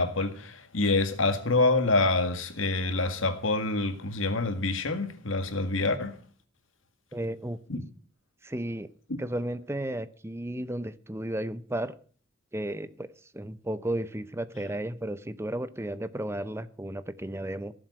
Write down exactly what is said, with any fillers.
Apple. Y es, ¿has probado las, eh, las Apple, ¿cómo se llama? Las Vision, las, las V R. Eh, uf, sí, casualmente aquí donde estudio hay un par que pues es un poco difícil acceder a ellas, pero sí tuve la oportunidad de probarlas con una pequeña demo.